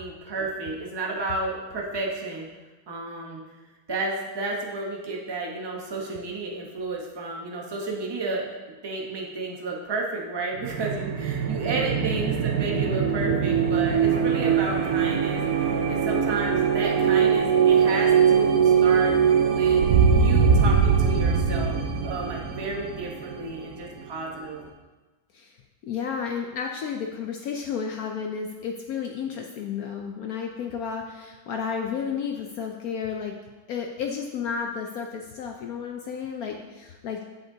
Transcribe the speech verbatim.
being perfect. It's not about perfection. Um, that's that's where we get that, you know, social media influence from. You know, social media, they make things look perfect, right? Because you, you edit things to make it look perfect, but it's really about kindness. And sometimes that kindness, it has to start with you talking to yourself, uh, like very differently and just positive. Yeah, and actually the conversation we're having is it's really interesting though. When I think about what I really need for self care, like it, it's just not the surface stuff. You know what I'm saying? Like like